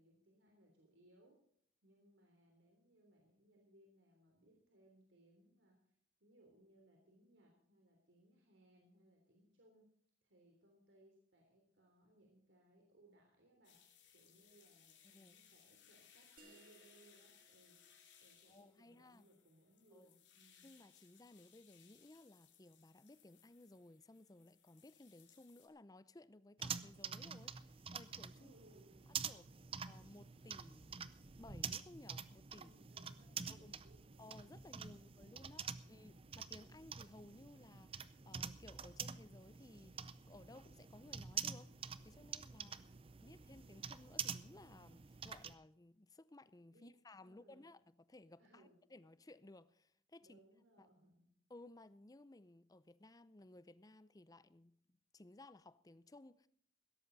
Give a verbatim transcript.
Những tiếng Anh là chủ yếu, nhưng mà nếu như mà những nhân viên nào mà biết thêm tiếng ví dụ như là tiếng Nhật hay là tiếng Hàn hay là tiếng Trung thì công ty sẽ có những cái ưu đãi á bạn, kiểu như là sẽ trợ cấp delivery đó. Ồ, ừ, hay ha. Ồ. Nhưng mà chính ra nếu bây giờ nghĩ là kiểu bà đã biết tiếng Anh rồi, xong giờ lại còn biết thêm tiếng Trung nữa là nói chuyện được với cả thế giới rồi. Ờ, kiểu Trung đã kiểu uh, một tỷ bảy đúng không nhỉ? Một tỷ. Ờ, rất là nhiều người luôn á. Ừ. Mà tiếng Anh thì hầu như là uh, kiểu ở trên thế giới thì ở đâu cũng sẽ có người nói được. Thế cho nên là biết thêm tiếng Trung nữa thì đúng là gọi là sức mạnh phi phàm luôn á, là có thể gặp ai có thể nói chuyện được. Thế chính Đúng ra là rồi. ừ mà như mình ở Việt Nam là người Việt Nam thì lại chính ra là học tiếng Trung